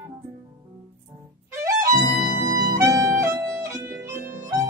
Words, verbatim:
(no speech)